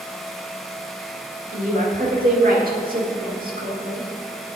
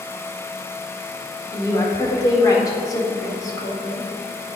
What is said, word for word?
And you are perfectly right to accept the Holy Spirit.